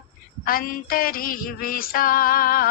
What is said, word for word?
अंतरी विसा